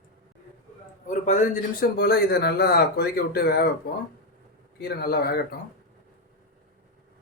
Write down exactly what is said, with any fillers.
ஒரு பதினஞ்சு நிமிஷம் போல் இதை நல்லா கொதிக்க விட்டு வேக வைப்போம். கீரை நல்லா வேகட்டும்.